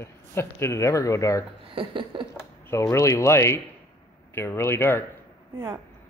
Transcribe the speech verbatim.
Did it ever go dark? So really light to really dark. Yeah.